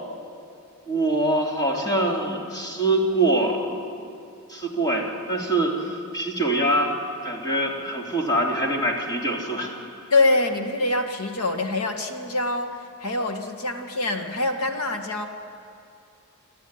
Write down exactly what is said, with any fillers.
我好像吃过，吃过哎，但是啤酒鸭感觉很复杂，你还得买啤酒是吧？对，你必须得要啤酒，你还要青椒，还有就是姜片，还有干辣椒。